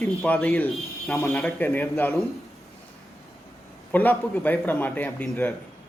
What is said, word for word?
பாதையில் நாம் நடக்க நேர்ந்தாலும் பொல்லாப்புக்கு பயப்பட மாட்டேன் அப்படின்றார்.